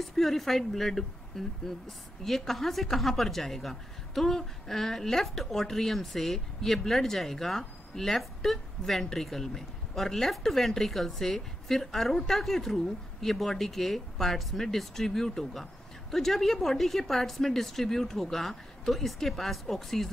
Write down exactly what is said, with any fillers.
This purified blood ये कहाँ से कहाँ पर जाएगा? तो लेफ्ट ऑट्रियम से ये ब्लड जाएगा लेफ्ट वेंट्रिकल में, और लेफ्ट वेंट्रिकल से फिर अरोटा के थ्रू ये बॉडी के पार्ट्स में डिस्ट्रीब्यूट होगा। तो जब ये बॉडी के पार्ट्स में डिस्ट्रीब्यूट होगा तो इसके पास ऑक्सीजन